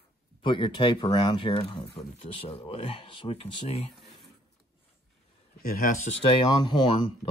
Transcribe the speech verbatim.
put your tape around here. Let me put it this other way so we can see. It has to stay on horn.